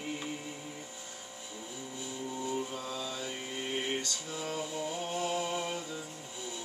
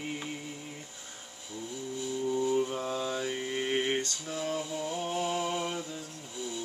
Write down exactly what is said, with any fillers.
who is no more than